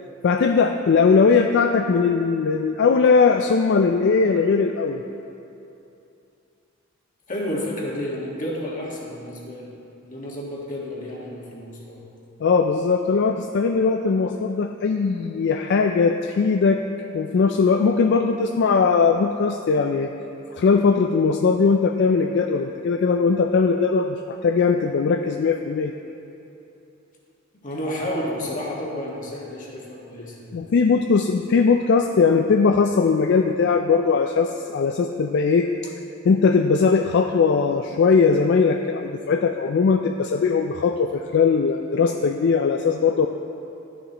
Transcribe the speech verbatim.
فهتبدا الاولويه بتاعتك من الاولى ثم للايه لغير الاولى. حلوه الفكره دي، الجدول احسن بالنسبه لي ان انا اظبط جدول يعني في المواصلات. اه بالظبط، اللي هو تستغل وقت المواصلات ده في اي حاجه تفيدك، وفي نفس الوقت ممكن برضو تسمع بودكاست يعني خلال فتره المواصلات دي وانت بتعمل الجدول. انت كده كده وانت بتعمل الجدول مش محتاج يعني تبقى مركز مية في المية. انا بحاول بصراحه اطبق النصيحه دي شويه كويسه. وفي بودكاست في بودكاست يعني بتبقى خاصه بالمجال بتاعك برضو على اساس على اساس تبقى ايه، انت تبقى سابق خطوه شويه زمايلك او دفعتك عموما، تبقى سابقهم بخطوه في خلال دراستك دي، على اساس برضو